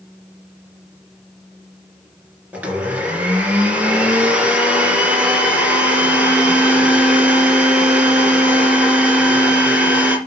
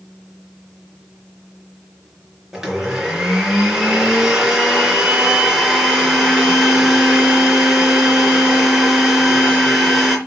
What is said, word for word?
(no speech)